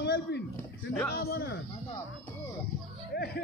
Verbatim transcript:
Melvin, sendiri mana?